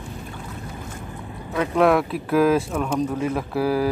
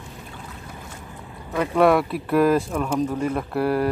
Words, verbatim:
Trek lagi guys, alhamdulillah guys.